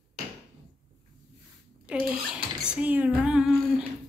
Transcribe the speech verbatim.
Okay, see you around.